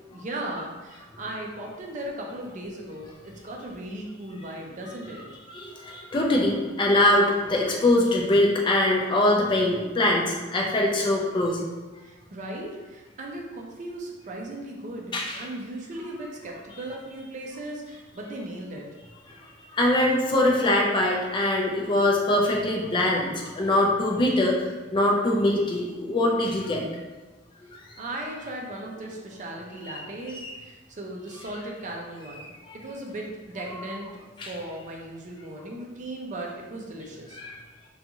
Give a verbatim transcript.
Yeah, I popped in there a couple of days ago. It's got a really cool vibe, doesn't it? Totally allowed the exposed brick and all the paint plants. I felt so close. Right? And their coffee was surprisingly good. I'm usually a bit skeptical of new places, but they nailed it. I went for a flat white and it was perfectly balanced, not too bitter, not too milky. What did you get? I tried one of their specialty lattes, so the salted caramel one. It was a bit decadent for my usual morning routine, but it was delicious.